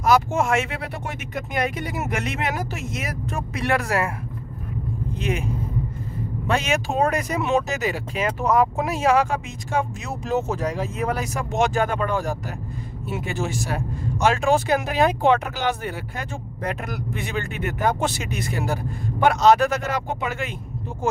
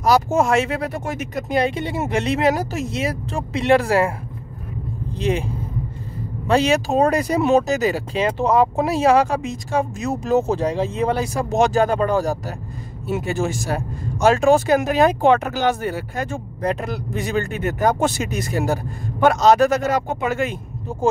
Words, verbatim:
आपको हाईवे पे तो कोई दिक्कत नहीं आएगी, लेकिन गली में है ना, तो ये जो पिलर्स हैं ये भाई ये थोड़े से मोटे दे रखे हैं, तो आपको ना यहाँ का बीच का व्यू ब्लॉक हो जाएगा। ये वाला हिस्सा बहुत ज़्यादा बड़ा हो जाता है इनके जो हिस्सा है। अल्ट्रोस के अंदर यहाँ एक क्वार्टर ग्लास दे रखा है जो बेटर विजिबिलिटी देता है आपको सिटीज़ के अंदर, पर आदत अगर आपको पड़ गई तो